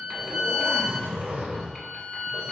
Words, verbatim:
(no speech)